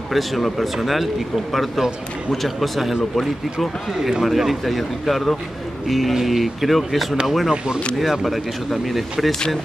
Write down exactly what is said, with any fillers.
Aprecio en lo personal y comparto muchas cosas en lo político, que es Margarita y es Ricardo, y creo que es una buena oportunidad para que ellos también expresen